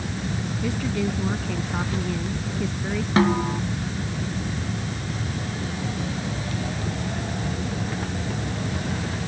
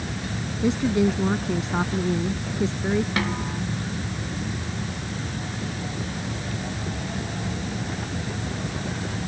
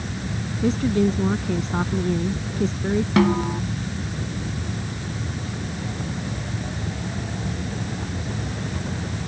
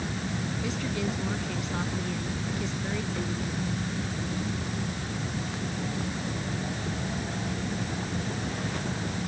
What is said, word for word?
Mister Dinsmore came softly in, his furry